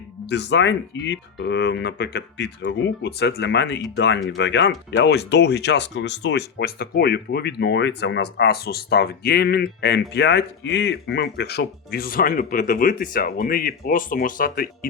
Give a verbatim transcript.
дизайн і, е, наприклад, під руку це для мене ідеальний варіант. Я ось довгий час користуюсь ось такою провідною. Це у нас Asus TUF Gaming ем п'ять. І ми, якщо візуально придивитися, вони є просто, можна сказати,